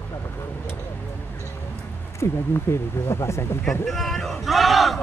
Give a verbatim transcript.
Qui da Gintelli doveva passare di